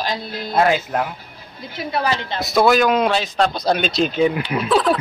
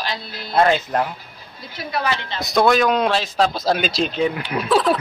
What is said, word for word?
Only... Ah, rice lang? Lechon kawali daw. Gusto ko yung rice tapos only chicken.